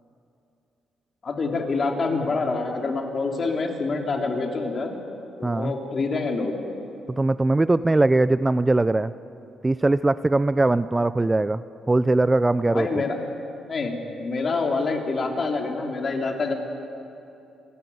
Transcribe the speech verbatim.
हाँ तो इधर इलाका भी बड़ा रहा है, अगर मैं होलसेल में सीमेंट लाकर बेचूं इधर हाँ, तो खरीदेंगे लोग। तो तुम्हें तुम्हें भी तो उतना ही लगेगा जितना मुझे लग रहा है। तीस चालीस लाख से कम में क्या बन तुम्हारा खुल जाएगा? होलसेलर का काम कह रहे हो भाई तो। मेरा नहीं, मेरा वाला इलाका अलग है ना, मेरा इलाका